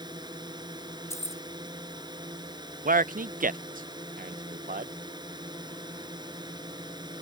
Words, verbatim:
Where can he get it? Harrington replied.